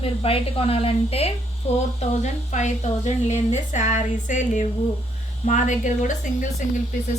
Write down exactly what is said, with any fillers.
మీరు బయట కొనాలంటే ఫోర్ థౌజండ్ ఫైవ్ థౌజండ్ లేనిదే శారీసే లేవు. మా దగ్గర కూడా సింగిల్ సింగిల్ పీసెస్